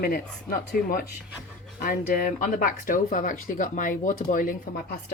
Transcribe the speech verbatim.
minutes, not too much. And um, on the back stove I've actually got my water boiling for my pasta.